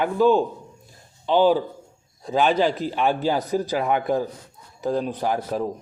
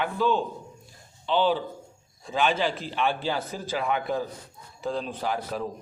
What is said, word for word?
त्याग दो और राजा की आज्ञा सिर चढ़ाकर तदनुसार करो।